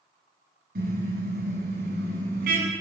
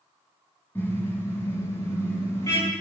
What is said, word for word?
(no speech)